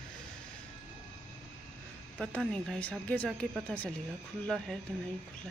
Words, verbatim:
पता नहीं गाइस, आगे जाके पता चलेगा खुला है कि नहीं खुला।